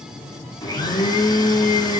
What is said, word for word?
(no speech)